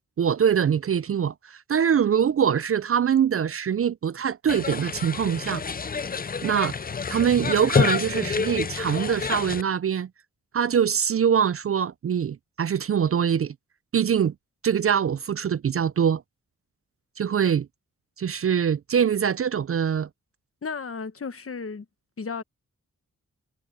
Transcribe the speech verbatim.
我对的，你可以听我。但是如果是他们的实力不太对等的情况下，那他们有可能就是实力强的沙文那边，他就希望说你还是听我多一点，毕竟这个家我付出的比较多，就会就是建立在这种的。那就是比较